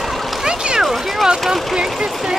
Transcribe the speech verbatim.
Thank you. You're welcome. Merry Christmas.